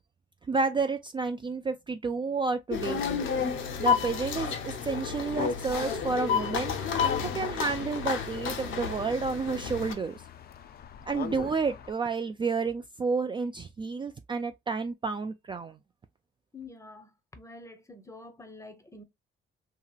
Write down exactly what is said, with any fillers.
Whether it's nineteen fifty-two or today, the pageant is essentially a search for a woman who can handle the weight of the world on her shoulders and do it while wearing four inch heels and a ten pound crown. Yeah, well, it's a job unlike any.